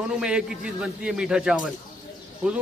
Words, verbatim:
दोनों में एक ही चीज़ बनती है, मीठा चावल।